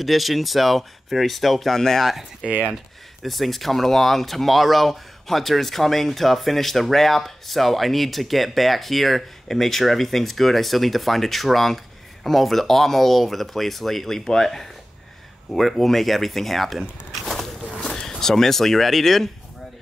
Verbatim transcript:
edition, so very stoked on that. And this thing's coming along. Tomorrow, Hunter is coming to finish the wrap, so I need to get back here and make sure everything's good. I still need to find a trunk. I'm over the, I'm all over the place lately, but we're, we'll make everything happen. So, Missile, you ready, dude?